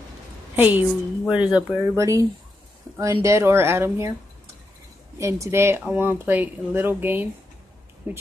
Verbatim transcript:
Hey, what is up everybody? Undead or Adam here. And today I want to play a little game